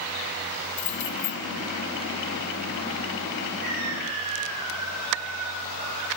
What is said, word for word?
(no speech)